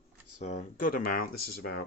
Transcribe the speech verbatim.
So good amount. This is about